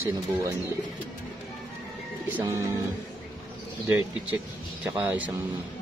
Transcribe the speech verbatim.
sinubukan niya. Isang dirty check tsaka isang